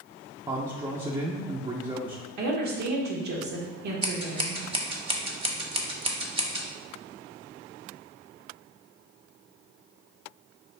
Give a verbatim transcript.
Hans draws it in and brings out. I understand you, Joseph, answered Mary.